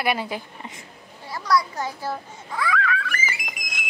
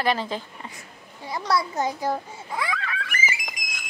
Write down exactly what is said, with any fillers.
Gana Jay. As.